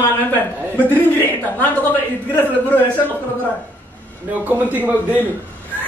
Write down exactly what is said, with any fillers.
Nonton, benerin jadi eta. Ngantuk apa? Kira selebro ya, saya mau kira-kira. Neo commenting about Demi.